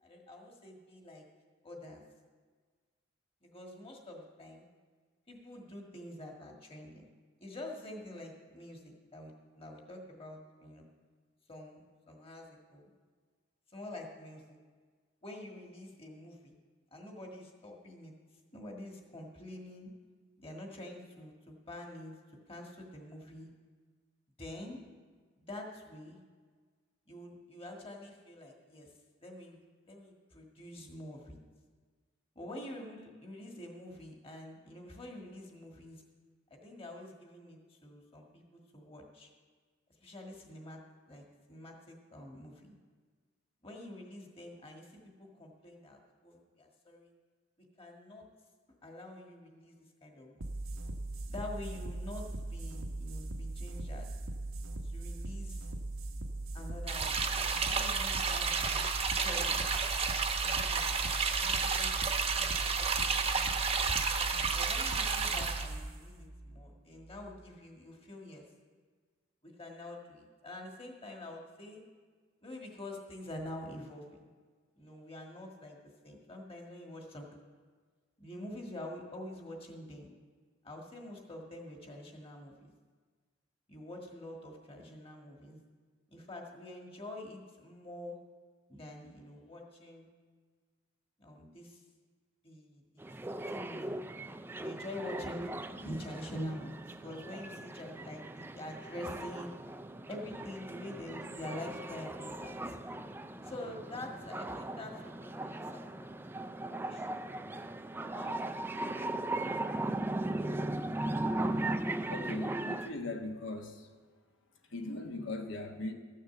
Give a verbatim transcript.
I don't I won't say be like others. Because most of the time people do things that are trending. It's just the same thing like music that we that we talk about, you know, some some hours ago. Someone like music. When you release a movie and nobody is stopping it, nobody is complaining, they are not trying to, to ban it, to cancel the movie, then that way you you actually feel like, yes, let me let me produce more of it. But when you, re- you release a movie, and you know, before you release movies, I think they're always giving it to some people to watch, especially cinema like cinematic um, movie. When you release them and you see people complain that, oh, yeah, sorry, we cannot allow you release this kind of movie. That way you will not be, you know, be ginger to release another and that will give you, you feel, yes, we can now do it. And at the same time, I would say, maybe because things are now evolving, you know, we are not like the same. Sometimes when you watch some, the movies we are always watching them, I would say most of them were traditional movies. You watch a lot of traditional movies. In fact, we enjoy it more than, you know, watching um this the, the we enjoy watching the traditional movies, because when you see tra- like they are dressing, everything, the way they live their lifestyle. So that's, I think that's the I feel that because it was because they are made